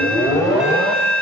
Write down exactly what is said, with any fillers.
(no speech)